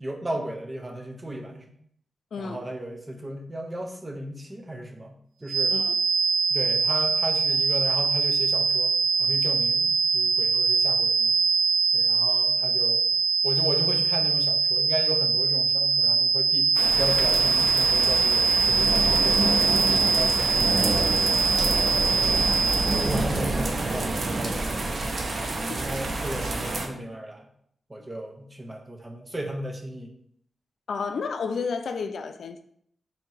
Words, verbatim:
有闹鬼的地方，他去住一晚上。然后他有一次住幺幺四零七还是什么，就是，嗯、对他他是一个，然后他就写小说，然后可以证明就是鬼都是吓唬人的，对，然后他就我就我就会去看那种小说，应该有很多这种小说，然后会递标出来，什么什么叫这个这个小说。慕名而来，我就去满足他们，遂他们的心意。哦，那我现在再给你讲个前提，